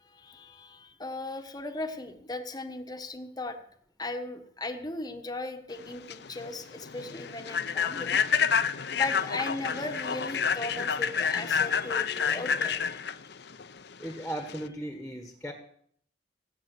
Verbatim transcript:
Uh, photography, that's an interesting thought. I, I do enjoy taking pictures, especially when I'm Meine Damen und traveling, Herren, bitte beachten Sie Ihren but I Flugkoffer never auf die really thought örtlichen of it Lautsprechern. as a tool Dankeschön. for outing. It absolutely is.